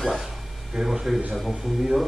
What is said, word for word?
cuatro. Queremos que se ha confundido